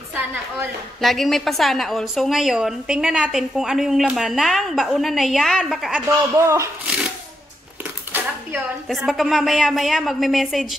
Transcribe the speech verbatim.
Sana all. Laging may pasana all. So ngayon, tingnan natin kung ano yung laman ng baunan na yan. Baka adobo. Sarap yun. Tapos baka mamaya-maya magme-message